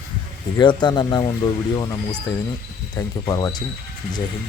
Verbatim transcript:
ಹೇಳ್ತಾ ನನ್ನ ಒಂದು ವಿಡಿಯೋವನ್ನು ಮುಗಿಸ್ತಾ ಇದ್ದೀನಿ. Thank you for watching. Jai Hind.